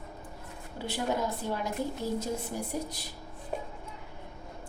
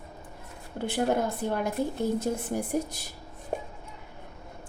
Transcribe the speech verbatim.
వృషభ రాశి వాళ్ళకి ఏంజల్స్ మెసేజ్.